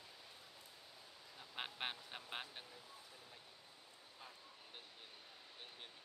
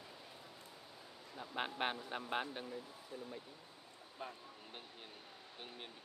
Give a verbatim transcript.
đạp bàn bàn đạp bán đừng lên chơi là mấy chứ bàn đừng hiền đừng miền